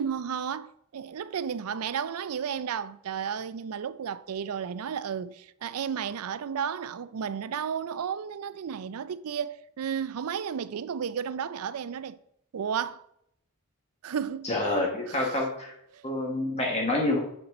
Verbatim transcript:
ho ho lúc trên điện thoại mẹ đâu có nói gì với em đâu, trời ơi. Nhưng mà lúc gặp chị rồi lại nói là ừ à, em mày nó ở trong đó, nó ở một mình, nó đau, nó ốm, nó thế này, nó thế kia, à, không mấy mày chuyển công việc vô trong đó, mày ở với em nó đi. Ủa trời, sao sao mẹ nói nhiều